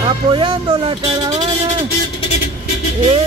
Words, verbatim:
apoyando la caravana. Eh,